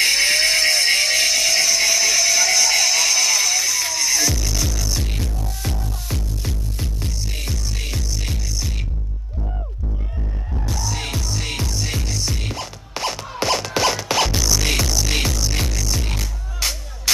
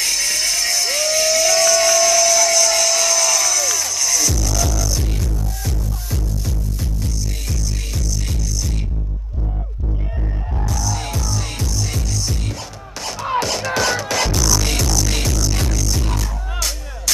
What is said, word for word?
(no speech)